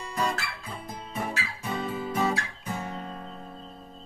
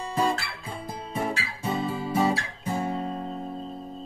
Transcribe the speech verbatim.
(no speech)